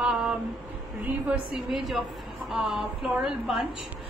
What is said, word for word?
um, reverse image of uh, floral bunch.